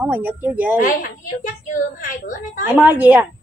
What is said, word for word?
Ở ngoài Nhật chưa về? Ê, thằng Hiếu chắc chưa hai bữa nó tới. Em ơi gì à?